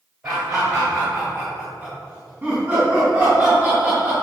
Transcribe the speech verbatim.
(no speech)